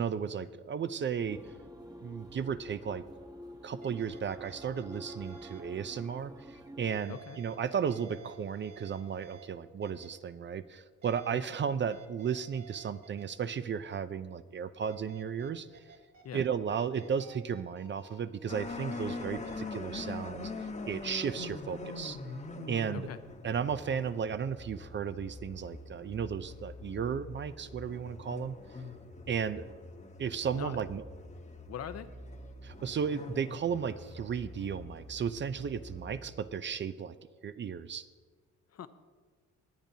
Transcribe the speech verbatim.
In other words, like I would say, give or take, like a couple years back, I started listening to A S M R, and Okay. you know, I thought it was a little bit corny because I'm like, okay, like what is this thing, right? But I I found that listening to something, especially if you're having like AirPods in your ears, it Yeah. allow it does take your mind off of it because I think those very particular sounds, it shifts your focus. And Okay. and I'm a fan of like I don't know if you've heard of these things like uh, you know those uh, ear mics, whatever you want to call them. And if someone Not like m- what are they? so it, they call them like three D O mics. So essentially it's mics, but they're shaped like ear, ears. Huh.